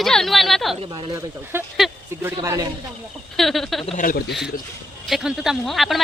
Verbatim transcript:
जाओ नुआ नुआ तो सिक्योरिटी के बारे में तो भाइराल कर दियो सिक्योरिटी देखन तो ता मुह आपण